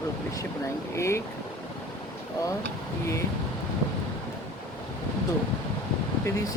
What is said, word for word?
ऊपर से बनाएंगे एक और ये दो, फिर इस